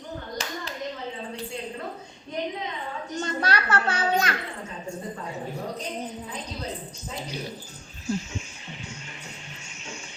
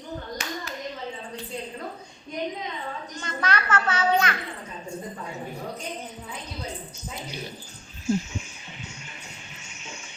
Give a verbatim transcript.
நல்லா அதே மாதிரி நம்ம மிக்ஸ் எடுக்கணும். என்ன ஆச்சி பாப்பா பாவலா நம்ம காத்துறது பாருங்க. Okay, thank you very much. Thank you.